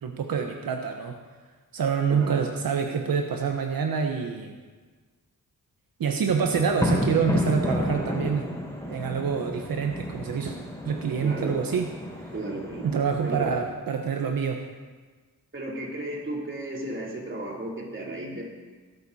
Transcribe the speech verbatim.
un poco de mi plata, ¿no? O sea, uno nunca sabe qué puede pasar mañana y, y así no pase nada. O sea, quiero empezar a trabajar también en algo diferente, como servicio al cliente, algo así. Claro, Un claro. trabajo Pero, para, para tener lo mío. pero ¿qué crees tú que será ese trabajo que te reinvente?